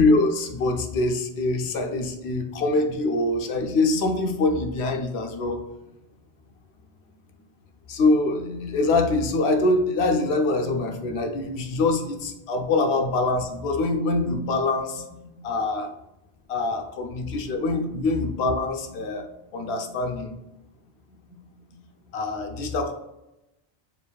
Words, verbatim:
serious, but there's a si- there's a comedy, or should I- there's something funny behind it as well. So exactly. So I told that's exactly what I told my friend. Like you should just it's all about balance, because when when you balance uh uh communication, when you when you balance uh understanding uh digital